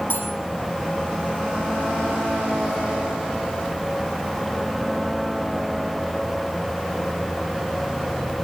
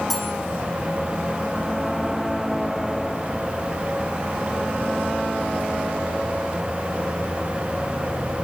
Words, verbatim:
(no speech)